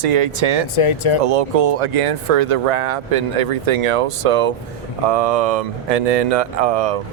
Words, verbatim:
C A tent, C A tent, a local again for the wrap and everything else. So, um, and then uh, uh,